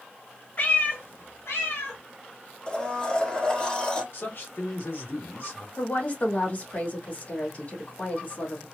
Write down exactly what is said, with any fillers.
Such things as these... For what is the loudest praise of posterity to requite his love of